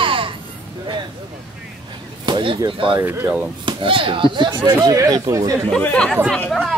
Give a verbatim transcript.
Why you get fired, tell him. Ask him. Where's your paperwork, motherfucker?